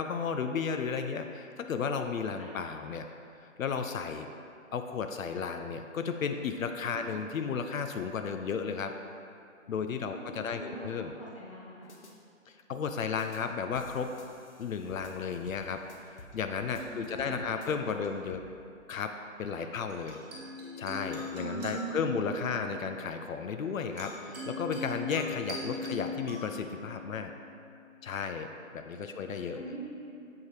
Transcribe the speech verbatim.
แอลกอฮอล์หรือเบียร์หรืออะไรเงี้ยถ้าเกิดว่าเรามีลังเปล่าเนี่ยแล้วเราใส่เอาขวดใส่ลังเนี่ยก็จะเป็นอีกราคาหนึ่งที่มูลค่าสูงกว่าเดิมเยอะเลยครับโดยที่เราก็จะได้เงินเพิ่มเอาขวดใส่ลังครับแบบว่าครบหนึ่งลังเลยอย่างเงี้ยครับอย่างนั้นน่ะคือจะได้ราคาเพิ่มกว่าเดิมเยอะครับเป็นหลายเท่าเลยใช่อย่างนั้นได้เพิ่มมูลค่าในการขายของได้ด้วยครับแล้วก็เป็นการแยกขยะลดขยะที่มีประสิทธิภาพมากใช่แบบนี้ก็ช่วยได้เยอะ